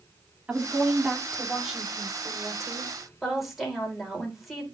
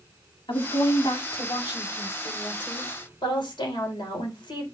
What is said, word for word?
I was going back to Washington State, Letty, but I'll stay on now and see if